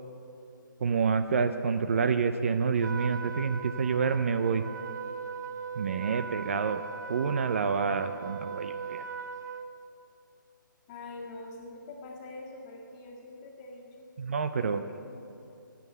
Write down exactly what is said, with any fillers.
como a descontrolar y yo decía, no, Dios mío, antes de que empiece a llover me voy. Me he pegado una lavada con agua lluvia. Ay, no, siempre te pasa eso, pero es que yo siempre te he dicho No, pero